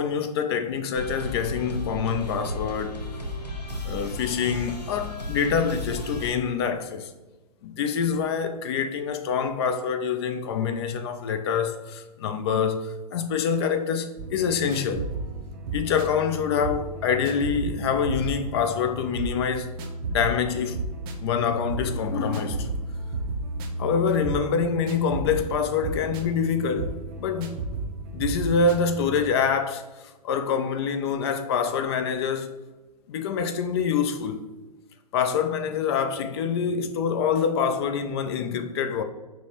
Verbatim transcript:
use the techniques such as guessing common password, uh, phishing, or data breaches to gain the access. This is why creating a strong password using combination of letters, numbers, and special characters is essential. Each account should have ideally have a unique password to minimize damage if one account is compromised. However, remembering many complex passwords can be difficult, but this is where the storage apps, or commonly known as password managers, become extremely useful. Password managers app securely store all the password in one encrypted vault.